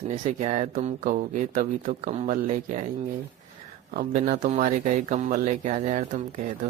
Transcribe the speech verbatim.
इतने से क्या है, तुम कहोगे तभी तो कंबल लेके आएंगे। अब बिना तुम्हारे कहीं कंबल लेके आ जाए तुम कह दो